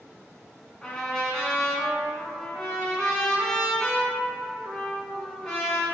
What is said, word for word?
(no speech)